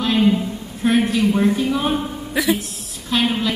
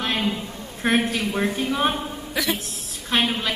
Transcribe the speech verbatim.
I'm currently working on. It's kind of like